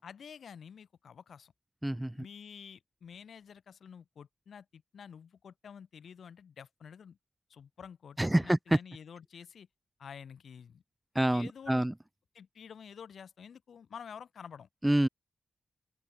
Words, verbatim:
అదే గాని మీకొక అవకాశం. హుహుహు. మీ మేనేజర్‌కసలు నువ్వు కొట్టినా, తిట్టినా నువ్వు కొట్టావని తెలీదు అంటే డెఫినిట్‌గా శుభ్రం కొట్టినట్టు గాని ఏదో ఒకటి చేసి ఆయనకి అవును. ఏదోటి అవును. తిట్టియడం ఏదోకటి చేస్తాం. ఎందుకు? మనం ఎవరం కనపడం. హ్మ్.